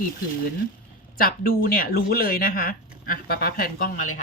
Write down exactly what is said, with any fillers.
กี่ผืนจับดูเนี่ยรู้เลยนะคะอ่ะป๊าป๊าแพลนกล้องมาเลยค่ะ